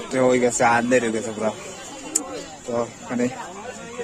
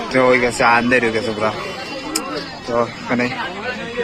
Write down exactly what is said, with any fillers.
তো ওই গেছে আন্দাই গেছে পুরা। তো এখানে